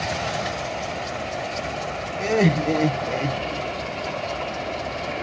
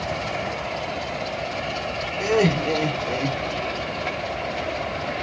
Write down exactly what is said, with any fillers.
Eh, eh, eh.